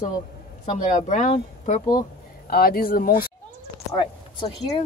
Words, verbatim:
So some that are brown, purple. Uh, these are the most. All right. So here